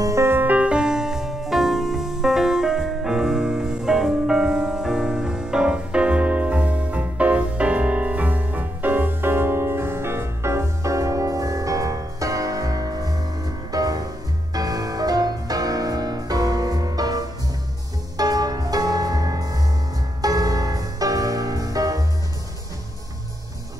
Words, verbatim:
(no speech)